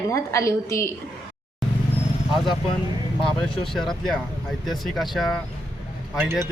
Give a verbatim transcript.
करण्यात आली होती। आज आपण महाबळेश्वर शहरातल्या ऐतिहासिक अशा अहिल्या